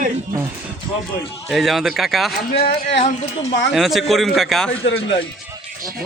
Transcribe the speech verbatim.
এই যে আমাদের কাকা হচ্ছে করিম কাকা।